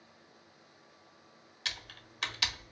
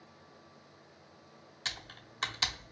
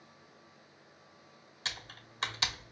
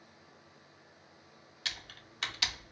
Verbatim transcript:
(no speech)